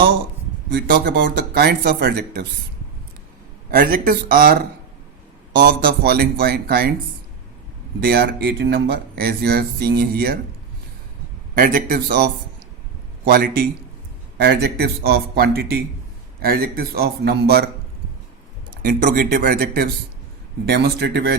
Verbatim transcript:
Now we talk about the kinds of adjectives. Adjectives are of the following kinds. They are eighteen number, as you are seeing here. Adjectives of quality, adjectives of quantity, adjectives of number, interrogative adjectives, demonstrative